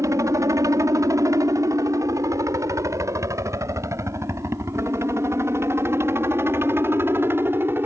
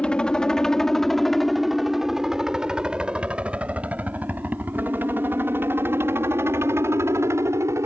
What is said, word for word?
(no speech)